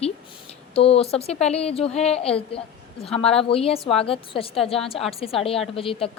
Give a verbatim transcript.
की। तो सबसे पहले जो है हमारा वही है स्वागत स्वच्छता जांच आठ से साढ़े आठ बजे तक